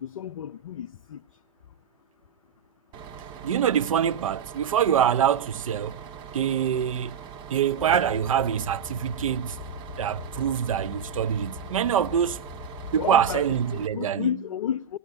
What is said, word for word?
to somebody who is sick. Do you know the funny part? Before you are allowed to sell, they they require that you have a certificate that proves that you've studied it. Many of those people What are selling it certificate? Which illegally. which which